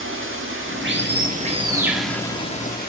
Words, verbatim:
(no speech)